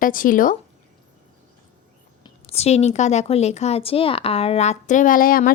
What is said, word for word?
একটা ছিল শ্রীনিকা দেখো লেখা আছে। আর রাত্রেবেলায় আমার